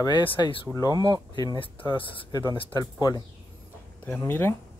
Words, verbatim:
cabeza y su lomo en estas, donde está el polen. Entonces miren,